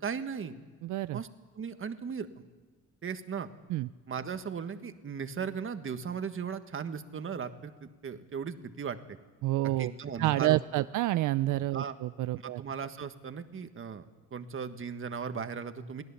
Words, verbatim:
काही नाही. बरं. मस्त तुम्ही आणि तुम्ही तेच ना, हं. माझं असं बोलणं आहे, की निसर्ग ना दिवसामध्ये जेवढा छान दिसतो ना, रात्री ते ते तेवढीच भीती वाटते. का की हो. एकदम झाडं अंधार असतात होतो. ना आणि अंधार हां, होतो. मग बरोबर. तुम्हाला असं असतं ना, की अ, कोणचं जिन-जनावर बाहेर आलं तर तुम्ही